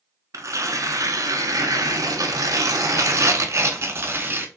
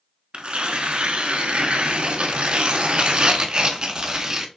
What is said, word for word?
(no speech)